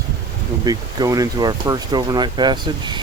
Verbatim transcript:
We'll be going into our first overnight passage.